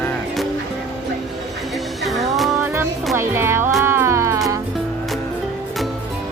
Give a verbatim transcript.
โอ้เริ่มสวยแล้วอ่ะ